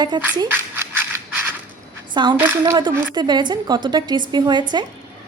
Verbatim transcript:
দেখাচ্ছি। সাউন্ডটা শুনে হয়তো বুঝতে পেরেছেন কতটা ক্রিস্পি হয়েছে।